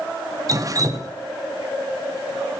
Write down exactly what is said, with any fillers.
(no speech)